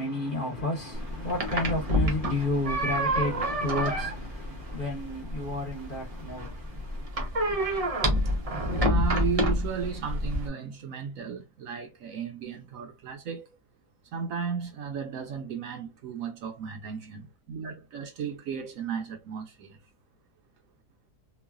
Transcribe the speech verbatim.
any of us. What kind of music do you gravitate towards when you are in that mode? Uh, usually something uh, instrumental like uh, ambient or classic. Sometimes uh, that doesn't demand too much of my attention, but uh, still creates a nice atmosphere.